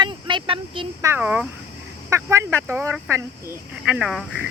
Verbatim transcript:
May pumpkin pa oh. Pakwan ba to or funky? Ano?